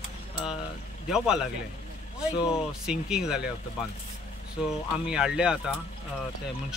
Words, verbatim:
देंवपा लागले, सो सिंकींग जालें of the बांद. सो आमी हाडले आतां ते